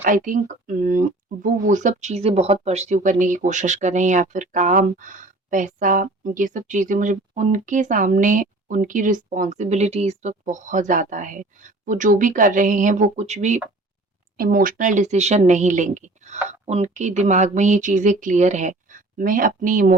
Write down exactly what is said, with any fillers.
I think वो वो सब चीज़ें बहुत परस्यू करने की कोशिश कर रहे हैं, या फिर काम, पैसा, ये सब चीज़ें मुझे उनके सामने उनकी रिस्पॉन्सिबिलिटी इस वक्त बहुत ज़्यादा है। वो जो भी कर रहे हैं वो कुछ भी इमोशनल डिसीजन नहीं लेंगे, उनके दिमाग में ये चीज़ें क्लियर है। मैं अपनी